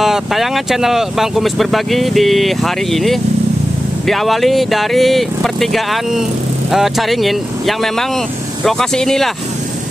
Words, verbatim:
Tayangan channel Bang Kumis Berbagi di hari ini diawali dari pertigaan e, Caringin yang memang lokasi inilah